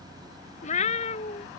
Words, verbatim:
Bye.